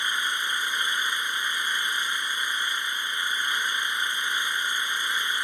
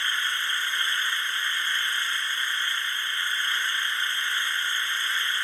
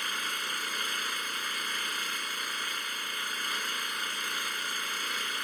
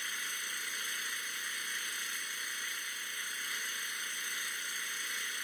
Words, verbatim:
(no speech)